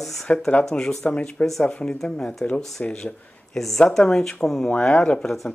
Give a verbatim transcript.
retratam justamente Perséfone e Deméter, ou seja, exatamente como era para